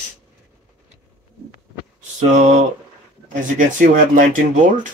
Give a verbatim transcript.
So as you can see, we have nineteen volt.